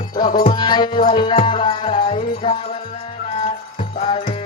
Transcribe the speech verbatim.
रघुमाई वल्लभा राई वल्लभा